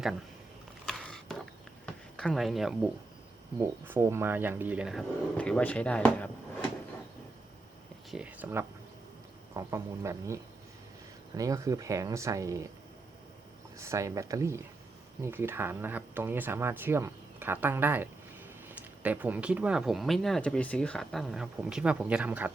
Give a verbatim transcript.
กันข้างในเนี่ยบุบุโฟมมาอย่างดีเลยนะครับถือว่าใช้ได้เลยครับโอเคสำหรับของประมูลแบบนี้อันนี้ก็คือแผงใส่ใส่แบตเตอรี่นี่คือฐานนะครับตรงนี้สามารถเชื่อมขาตั้งได้แต่ผมคิดว่าผมไม่น่าจะไปซื้อขาตั้งนะครับผมคิดว่าผมจะทำขา